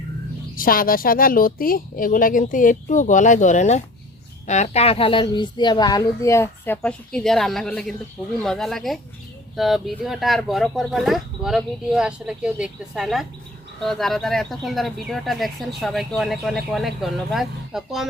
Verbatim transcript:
সাদা সাদা লতি, এগুলা কিন্তু একটু গলায় ধরে না। আর কাঁঠালের বীজ দিয়া বা আলু দিয়া চেপা শুকি দিয়ে রান্না করলে কিন্তু খুবই মজা লাগে। তো ভিডিওটা আর বড় করবো না, বড় ভিডিও আসলে কেউ দেখতে চায় না। তো যারা যারা এতক্ষণ ধরে ভিডিওটা দেখছেন সবাইকে অনেক অনেক অনেক ধন্যবাদ।